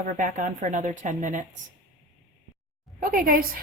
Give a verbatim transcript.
cover back on for another ten minutes. Okay guys,